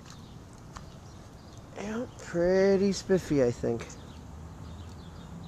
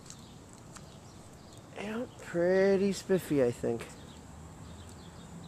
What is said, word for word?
Yeah, pretty spiffy, I think.